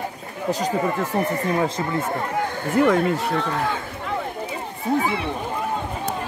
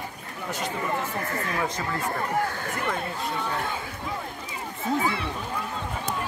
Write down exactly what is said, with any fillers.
А что ж ты против солнца снимаешь и близко? Сделай меньше экран. Суть его.